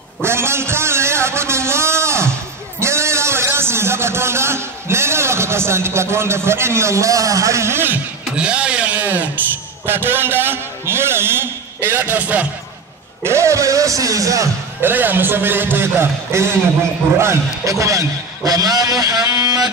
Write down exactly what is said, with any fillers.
ومن كان يعبد الله يلا وياسي زكاتوندا نينا وككسانتي كاتوندا فإن الله حي لا يموت كاتوندا ملم إلى تفا إيه بيوسي إذا إلا يا مسومي ليتيكا إيه مقوم القرآن إيه كمان وما محمد